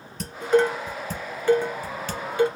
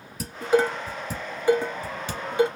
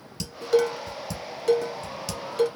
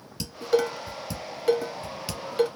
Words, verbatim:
(no speech)